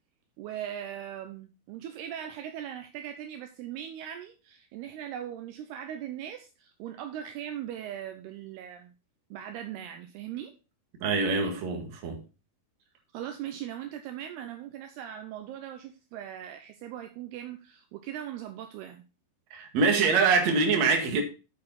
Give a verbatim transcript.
و ونشوف إيه بقى الحاجات اللي هنحتاجها تاني، بس الmain يعني إن إحنا لو نشوف عدد الناس ونأجر خيم ب بال بعددنا يعني، فاهمني؟ أيوه، أيوه مفهوم، مفهوم. خلاص ماشي، لو أنت تمام أنا ممكن أسأل على الموضوع ده وأشوف حسابه هيكون كام وكده ونضبطه يعني. ماشي، إن أنا اعتبريني معاكِ كده.